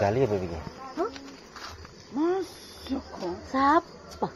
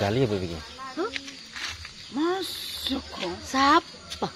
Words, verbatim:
Kali apa begini? Hah? Masuk kok. Siapa?